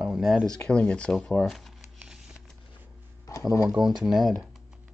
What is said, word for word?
Oh, N A D is killing it so far. Another one going to N A D.